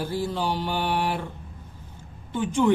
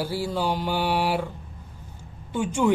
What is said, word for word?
Dari nomor tujuh